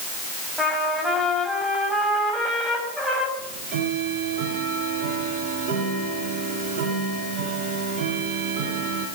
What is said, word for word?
(no speech)